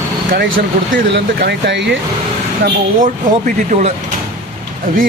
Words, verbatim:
connection கொடுத்து இதுலேருந்து connect ஆகி நம்ம ஓ ஓபிடி டூலு வி